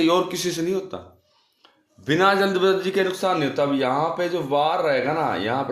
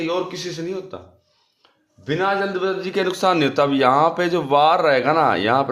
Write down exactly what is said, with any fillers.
और किसी से नहीं होता। बिना जल्दबाजी के नुकसान नहीं होता। अब यहाँ पे जो वार रहेगा ना, यहाँ पे